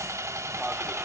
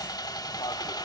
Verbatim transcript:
Positive